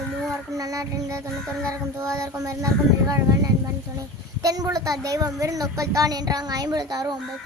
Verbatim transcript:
மூவருக்கும் நன்னாற்றின் துணை தொழுந்தாருக்கும் தூவாதற்கும் இருந்தாருக்கும் நெல்வாழ்கள் நண்பன் துணை தென்புலத்தார் தெய்வம் விருந்தொக்கல் தான் என்றாங்க ஐம்புலத்தாரும் ஒன்பது